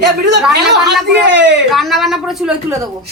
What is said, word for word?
রান্না বান্না পুরো ছিল তুলে দেবো।